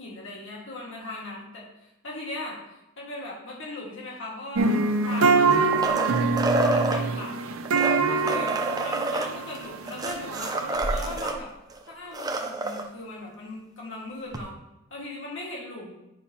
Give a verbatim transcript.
หินอะไรเงี้ยคือมันมาทางนั้นแต่แล้วทีเนี้ยมันเป็นแบบมันเป็นหลุมใช่ไหมคะเพราะว่าคือมันแบบมันกำลังมืดเนาะแล้วทีนี้มันไม่เห็นหลุม